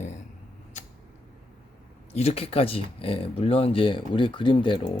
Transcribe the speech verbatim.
이렇게까지 예, 물론 이제 우리 그림대로